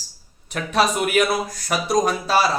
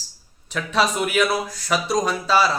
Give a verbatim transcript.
છઠ્ઠા સૂર્યનો શત્રુહંતા